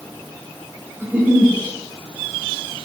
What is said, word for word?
(no speech)